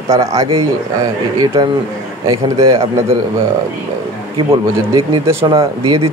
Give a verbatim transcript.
তার আগেই ইউটার্ন এখানেতে আপনাদের কি বলবো যে দিক নির্দেশনা দিয়ে দিচ্ছে।